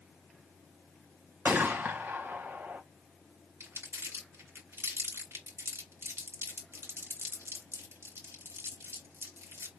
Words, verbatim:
(no speech)